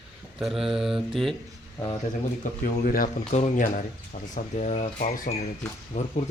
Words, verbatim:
तर ते त्याच्यामध्ये कप्पे वगैरे आपण करून घेणार आहे. आता सध्या पावसामुळे ते भरपूर